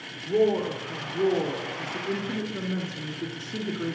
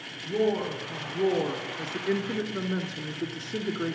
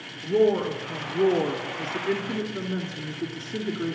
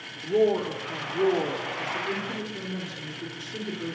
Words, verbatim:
roar upon roar, as the infinite momentum of the disintegrating